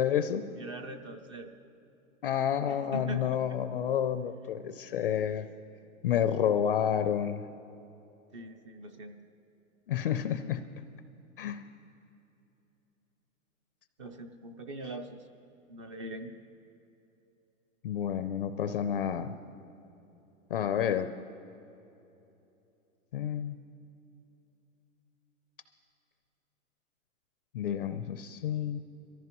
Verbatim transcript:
eso? Era retorcer. Ah, no, no puede ser. Me robaron. Sí, sí, lo siento. Lo siento, fue un pequeño lapsus. No leí bien. Bueno, no pasa nada. A ver. eh, digamos así.